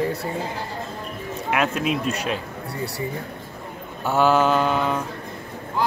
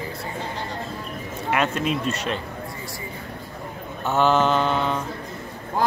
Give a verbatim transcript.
Anthony Duche. Is he a senior? Uh...